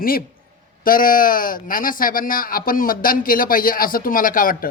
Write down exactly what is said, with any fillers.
नीप तर नानासाहेबांना आपण मतदान केलं पाहिजे असं तुम्हाला का वाटतं?